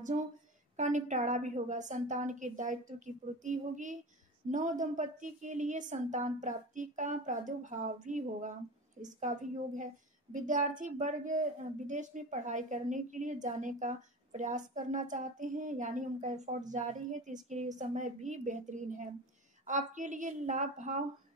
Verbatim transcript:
का निपटारा भी होगा, संतान के दायित्व की पूर्ति होगी। नौ दंपति के लिए संतान प्राप्ति का प्रादुर्भाव भी होगा, इसका भी योग है। विद्यार्थी वर्ग विदेश में पढ़ाई करने के लिए जाने का प्रयास करना चाहते हैं, यानी उनका एफर्ट जारी है, तो इसके लिए समय भी बेहतरीन है। आपके लिए लाभ भाव